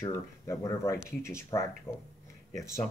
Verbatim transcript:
sure that whatever I teach is practical. If something